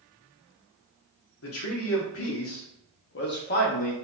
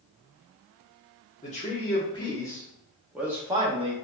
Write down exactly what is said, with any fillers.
The Treaty of Peace was finally